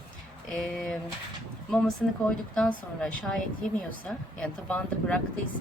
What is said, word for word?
E, mamasını koyduktan sonra şayet yemiyorsa, yani tabağında bıraktıysa